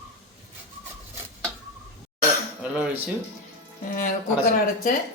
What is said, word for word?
വെള്ളം ഒഴിച്ചു കുക്കർ അടച്ച്